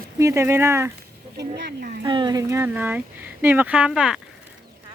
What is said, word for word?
มีแต่เวลาเห็นงานหลายเออเห็นงานหลายนี่มะขามปะ